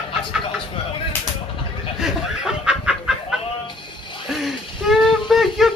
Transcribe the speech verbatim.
아 집에 가고 싶어요.